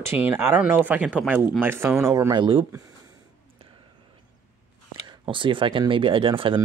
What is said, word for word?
I don't know if I can put my my phone over my loop. We'll see if I can maybe identify the